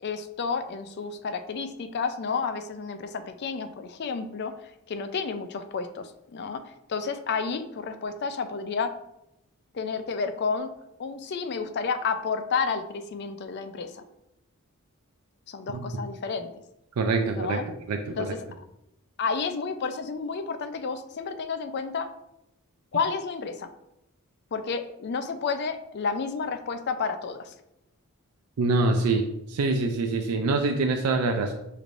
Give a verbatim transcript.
esto en sus características, ¿no? A veces una empresa pequeña, por ejemplo, que no tiene muchos puestos, ¿no? Entonces ahí tu respuesta ya podría tener que ver con un sí, me gustaría aportar al crecimiento de la empresa. Son dos cosas diferentes. Correcto, ¿no? correcto, correcto. Entonces, correcto. ahí es muy, por eso es muy importante que vos siempre tengas en cuenta cuál es la empresa, porque no se puede la misma respuesta para todas. No, sí, sí, sí, sí, sí, sí. No, sí, tienes toda la razón.